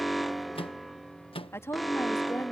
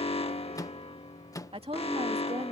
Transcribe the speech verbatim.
I told him I was going